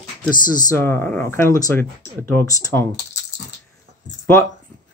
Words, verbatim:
This is, uh, I don't know, kind of looks like a, a dog's tongue. But